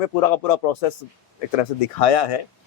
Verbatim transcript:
में पूरा का पूरा प्रोसेस एक तरह से दिखाया है